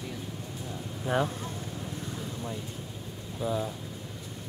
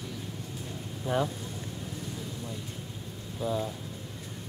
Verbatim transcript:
Nào. Và